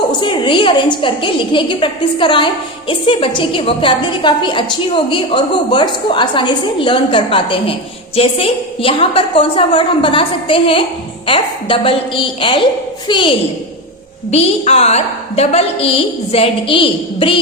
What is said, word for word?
उसे रीअरेंज करके लिखने की प्रैक्टिस कराएं। इससे बच्चे की वोकैबुलरी काफी अच्छी होगी और वो वर्ड्स को आसानी से लर्न कर पाते हैं। जैसे यहाँ पर कौन सा वर्ड हम बना सकते हैं, F double E L feel, B are double E Z E breathe.